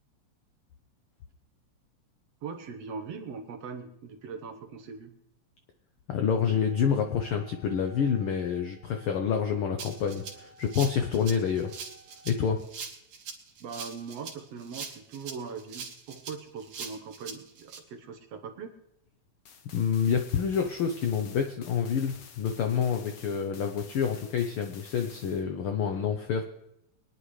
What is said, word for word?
Toi, tu vis en ville ou en campagne depuis la dernière fois qu'on s'est vu? Alors j'ai dû me rapprocher un petit peu de la ville, mais je préfère largement la campagne. Je pense y retourner d'ailleurs. Et toi? Bah moi, personnellement, je suis toujours dans la ville. Pourquoi tu penses retourner en campagne? Il y a quelque chose qui t'a pas plu? Hmm, Il y a plusieurs choses qui m'embêtent en ville, notamment avec euh, la voiture. En tout cas ici à Bruxelles, c'est vraiment un enfer.